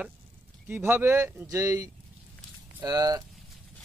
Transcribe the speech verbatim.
কিভাবে যেই